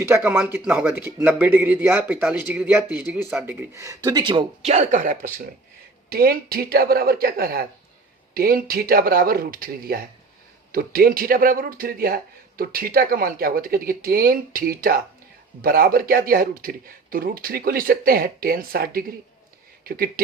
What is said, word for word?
Theta का मान कितना होगा, देखिए नब्बे डिग्री दिया है, पैंतालीस डिग्री दिया है, तीस डिग्री, साठ डिग्री। तो देखिए भाऊ क्या कह रहा है प्रश्न में, टेन थीटा बराबर क्या कह रहा है, टेन थीटा बराबर रूट थ्री दिया है। तो टेन थीटा बराबर रूट थ्री दिया है, तो थीटा का मान क्या होगा, तो देखिए टेन थीटा बराबर क्या दिया है, रूट थ्री। तो रूट थ्री को लिख सकते हैं टेन साठ डिग्री, क्योंकि